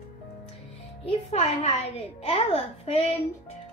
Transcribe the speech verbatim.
If I had an elephant,